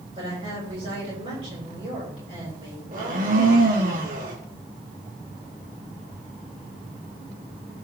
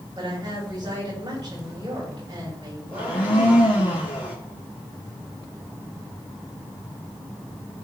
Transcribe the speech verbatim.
but I have resided much in New York and made